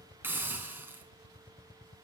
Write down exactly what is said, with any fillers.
(no speech)